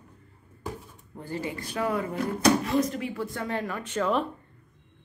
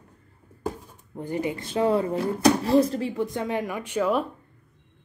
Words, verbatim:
Was it extra or was it supposed to be put somewhere? Not sure.